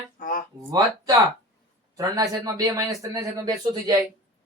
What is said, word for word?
વત્તા ત્રણ ના છેદમાં બે માઇનસ ત્રણ ના છેદમાં બે શું થઈ જાય